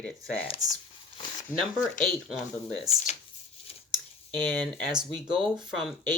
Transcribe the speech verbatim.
fats. Number eight on the list. And as we go from eight